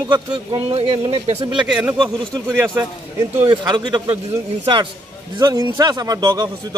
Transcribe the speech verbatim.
কম মানে পেচেণ্টবিলাকে এনেকুৱা হুলস্থুল কৰি আছে কিন্তু ফাৰুকী ডক্টৰ যিজন ইনচাৰ্জ যিজন ইনচাৰ্জ আমাৰ দগাঁও হস্পিটেল